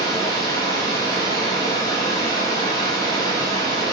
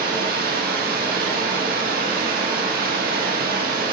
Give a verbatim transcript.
(no speech)